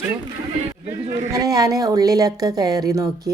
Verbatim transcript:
അങ്ങനെ ഞാൻ ഉള്ളിലൊക്കെ കയറി നോക്കി.